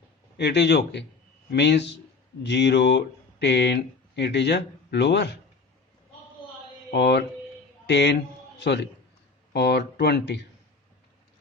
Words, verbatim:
it is okay, means zero, ten, it is a lower, or ten, sorry, or twenty.